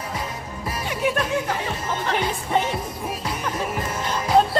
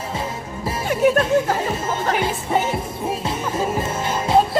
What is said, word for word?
Kita-kita yung pambaylis pa yun.